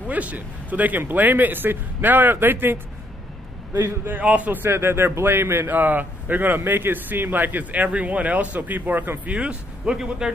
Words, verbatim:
fruition. So they can blame it and say, now they think, they, they also said that they're blaming, uh, they're going to make it seem like it's everyone else so people are confused. Look at what they're